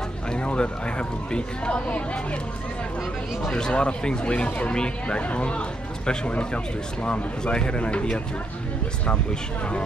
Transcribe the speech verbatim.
I know that I have a big, there's a lot of things waiting for me back home, especially when it comes to Islam, because I had an idea to establish uh,